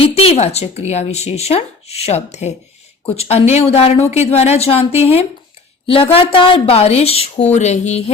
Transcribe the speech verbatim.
नीतिवाचक क्रिया विशेषण शब्द है। कुछ अन्य उदाहरणों के द्वारा जानते हैं। लगातार बारिश हो रही है।